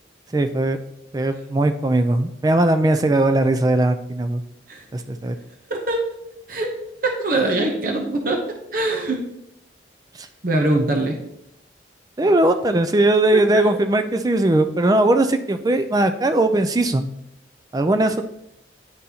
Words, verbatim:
Sí, fue, fue muy cómico. Mi mamá también se cagó la risa de la Martina, po. Este, esta vez. Me voy a carta. Voy a preguntarle. Sí, pregúntale, sí, yo debe, debe confirmar que sí, sí, pero no me acuerdo si es que fue Madagascar o Pensiso. Alguna de esas.